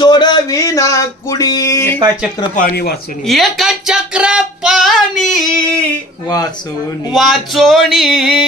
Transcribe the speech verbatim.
सोडविना कुडी एका चक्र पाणी वाचून एका चक्र पाणी वाचून वाचोनी